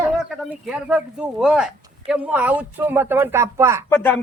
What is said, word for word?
કે તમે ઘેર છો કીધું હોય કે હું આવું જ છું તમને કાપવા.